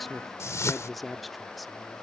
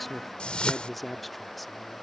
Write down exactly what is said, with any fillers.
Smith read his abstracts aloud.